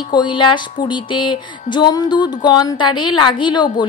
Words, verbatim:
কৈলাসপুরীতে যমদূতগণ তারে লাগিল বলি।